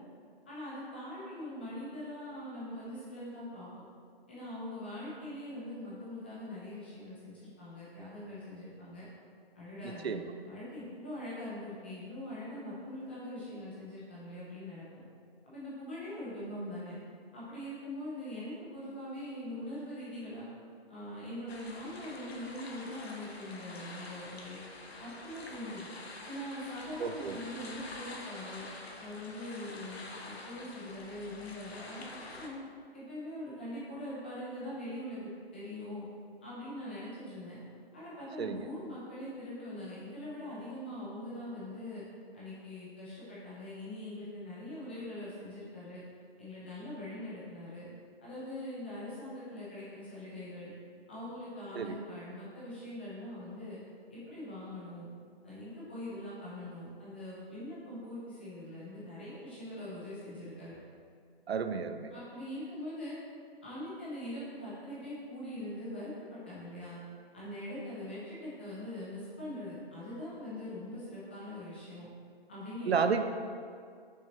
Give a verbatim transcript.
ஆனா அத தாண்டி ஒரு மனிதரா நம்ம வந்து சிலர் தான் பார்ப்போம். ஏன்னா அவங்க வாழ்க்கையிலேயே வந்து மத்தவங்களுக்காக நெறைய விஷயங்கள் செஞ்சிருப்பாங்க. தியாகங்கள் செஞ்சிருப்பாங்க. அடடா! நம்ம நிச்சயமா. வாழ்க்கை இவ்ளோ அழகா இருந்திருக்கே! இவ்ளோ அழகா மத்தவங்களுக்காக விஷயங்கள் செஞ்சிருக்காங்களே! அப்படின்னு நெனைப்போம். அப்ப இந்த புகழே ஒரு பிம்பம் தானே! அப்படி இருக்கும்போது எனக்கு பொதுவாவே இந்த உணர்வு ரீதிகளா, ஆ என்னோட வாழ்க்கை வந்து முழு முழுதா அவங்களுக்கு இந்த இந்த ஒரு அர்ப்பணிப்பு உண்டு. ஏன்னா சாதாரணமா ஓஹோ! அவர் வந்து ரொம்ப கோவக்காரர். அவர் வந்து அ கொலை செய்றவரு, இருந்தவரு. அதுக்கப்புறம் எப்பயுமே ஒரு கண்டிப்போட இருப்பாருன்னு தான் வெளி உலகத்துக்கு தெரியும். அப்படின்னு நான் நெனச்சுட்டு இருந்தேன். ஆனா பார்த்தா சரிங்க. ஊர் மக்களே திரண்டு வந்தாங்க. எங்கள விட அதிகமா அவங்க தான் வந்து அன்னைக்கு கஷ்டப்பட்டாங்க. இனி எங்களுக்கு நெறைய உதவிகள் அவர் செஞ்சிருக்காரு. எங்கள நல்லா வழிநடத்தினாரு. அதாவது இந்த அரசாங்கத்தில கிடைக்கிற சலுகைகள், அவங்களுக்கு சரி. ஆதார் கார்டு, மத்த விஷயங்கள்லாம் வந்து எப்படி வாங்கணும்? அ எங்க போய் இதெல்லாம் பண்ணணும்? அந்த விண்ணப்பம் பூர்த்தி செய்வதிலருந்து நெறைய விஷயங்கள் அவர் உதவி செஞ்சிருக்காரு. அருமை, அருமை. அப்படி இருக்கும்போது, அன்னைக்கு அந்த இரவுக்கு அத்தனை பேர் கூடியிருந்து வருத்தப்பட்டாங்க இல்லையா? அந்த இடத்த அந்த வெற்றிடத்த வந்து மிஸ் பண்றது. அதுதான் வந்து ரொம்ப சிறப்பான ஒரு விஷயம் அப்படின்னு இல்ல எனக்கு அதை